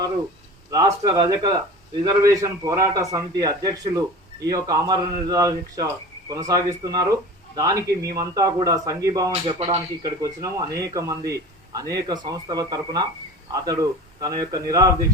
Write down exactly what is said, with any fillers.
రాష్ట్ర రజక రిజర్వేషన్ పోరాట సమితి అధ్యక్షులు ఈ యొక్క ఆమరణ నిరాదీక్ష కొనసాగిస్తున్నారు. దానికి మేమంతా కూడా సంఘీభావం చెప్పడానికి ఇక్కడికి వచ్చినాము. అనేక మంది అనేక సంస్థల తరపున అతడు తన యొక్క నిరాదీక్ష